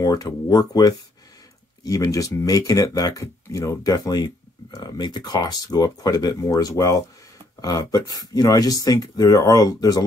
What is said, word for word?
more to work with. Even just making it, that could, you know, definitely uh, make the costs go up quite a bit more as well. Uh, but, you know, I just think there are, there's a